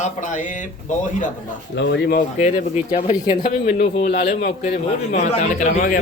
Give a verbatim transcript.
ਆਪਣਾ ਇਹ ਬਹੁਤ ਹੀਰਾ ਬੰਦਾ। ਲਓ ਜੀ ਮੌਕੇ ਤੇ ਬਗੀਚਾ ਭਾਜੀ ਕਹਿੰਦਾ ਵੀ ਮੈਨੂੰ ਫੋਨ ਲਾ ਲਿਓ, ਮੌਕੇ ਤੇ ਹੋਰ ਵੀ ਮਾਨਤਾਨ ਕਰਾਵਾਂਗੇ।